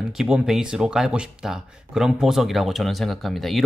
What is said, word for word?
기본 베이스로 깔고 싶다. 그런 보석이라고 저는 생각합니다.